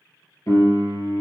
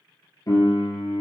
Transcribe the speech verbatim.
(no speech)